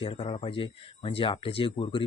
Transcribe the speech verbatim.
share करायला पाहिजे, म्हणजे आपले जे गोरगरीब